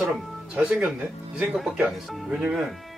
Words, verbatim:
사람 잘생겼네? 이 생각밖에 안 했어. 왜냐면